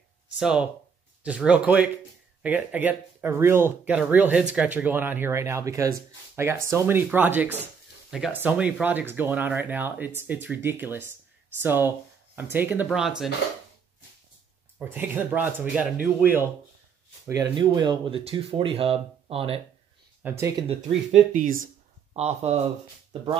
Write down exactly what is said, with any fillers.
So just real quick, I get I get a real got a real head scratcher going on here right now because I got so many projects. I got so many projects going on right now. It's it's ridiculous. So I'm taking the Bronson. We're taking the Bronson. We got a new wheel. We got a new wheel with a two forty hub on it. I'm taking the three fifties off of the Bronson.